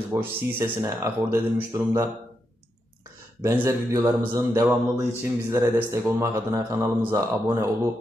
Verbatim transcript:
boş C sesine akorde edilmiş durumda. Benzer videolarımızın devamlılığı için bizlere destek olmak adına kanalımıza abone olup